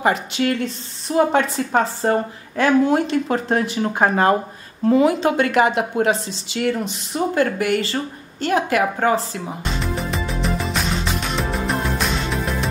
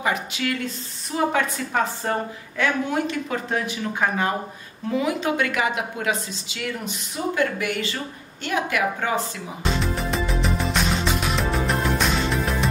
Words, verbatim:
Compartilhe, sua participação é muito importante no canal. Muito obrigada por assistir, um super beijo e até a próxima!